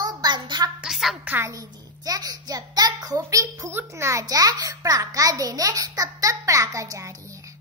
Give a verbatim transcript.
तो बंधा कसम खा लीजिए जब तक खोपड़ी फूट ना जाए पड़ाका देने, तब तक पड़ाका जारी है।